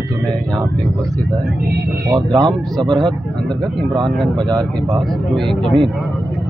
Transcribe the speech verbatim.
में यहाँ पे उपस्थित है और ग्राम सबरहद अंतर्गत इमरानगंज बाज़ार के पास जो एक ज़मीन